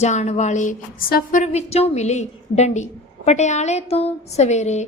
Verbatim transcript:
ਜਾਣ ਵਾਲੇ ਸਫ਼ਰ ਵਿੱਚੋਂ ਮਿਲੀ ਡੰਡੀ। ਪਟਿਆਲੇ ਤੋਂ ਸਵੇਰੇ